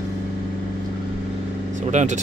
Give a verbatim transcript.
So we're down to